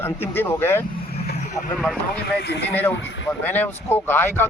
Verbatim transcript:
अंतिम दिन हो गए, अब मैं मर्दों की मैं जिंदी नहीं रहूंगी। और मैंने उसको गाय का